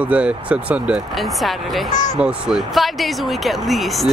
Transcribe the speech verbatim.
day except Sunday. And Saturday. Mostly. Five days a week at least. Yeah.